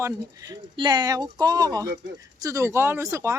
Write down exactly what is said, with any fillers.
แล้วก็จู่ๆก็รู้สึกว่า